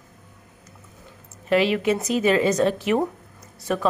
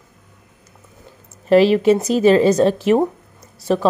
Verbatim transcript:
Here you can see there is a queue. So